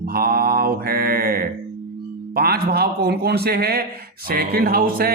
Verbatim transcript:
भाव है। पांच भाव कौन कौन से है? सेकंड हाउस है,